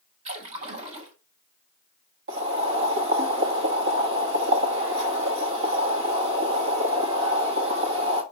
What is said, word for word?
(no speech)